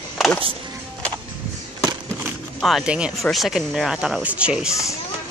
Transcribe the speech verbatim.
Oops. Aw, dang it. For a second there, I thought I was Chase.